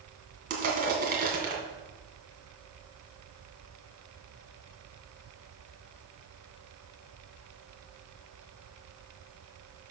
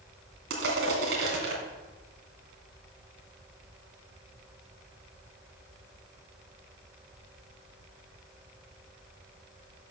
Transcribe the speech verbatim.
(no speech)